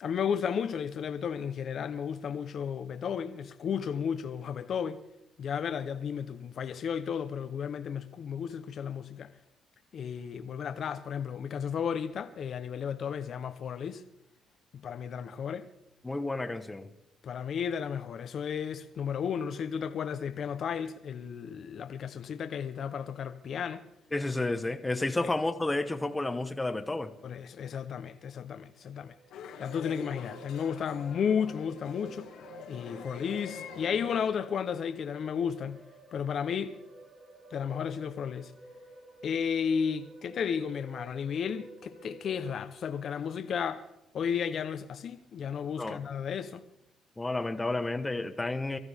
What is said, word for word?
A mí me gusta mucho la historia de Beethoven, en general me gusta mucho Beethoven, escucho mucho a Beethoven, ya verdad, ya dime tú, falleció y todo, pero obviamente me, me gusta escuchar la música. Eh, volver atrás, por ejemplo, mi canción favorita eh, a nivel de Beethoven se llama Forlis, para mí es de las mejores. Muy buena canción. Para mí es de las mejores, eso es número uno, no sé si tú te acuerdas de Piano Tiles, el, la aplicacioncita que necesitaba para tocar piano. Sí, sí, sí, sí. Se hizo famoso, de hecho, fue por la música de Beethoven. Por eso, exactamente, exactamente, exactamente. Ya tú tienes que imaginar. A mí me gusta mucho, me gusta mucho. Y Forlis. Y hay unas otras cuantas ahí que también me gustan. Pero para mí, de las mejores ha sido Forlis. Eh, ¿Qué te digo, mi hermano? A nivel, ¿qué, te, qué es raro? O sea, porque la música hoy día ya no es así. Ya no busca no. nada de eso. No, lamentablemente, están